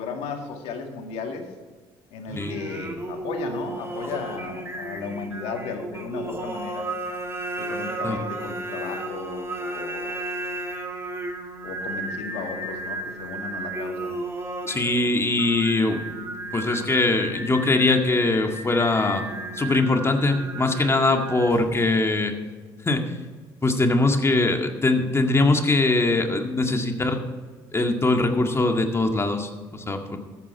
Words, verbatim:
programas sociales mundiales en el que apoya, ¿no? Apoya a la humanidad de alguna u otra manera, económicamente con su trabajo, o, o convenciendo a otros, ¿no? Que se unan a la causa. Sí, y pues es que yo creería que fuera súper importante, más que nada porque pues tenemos que, ten- tendríamos que necesitar el, todo el recurso de todos lados, o sea, por,